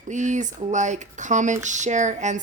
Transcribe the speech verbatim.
Please like, comment, share, and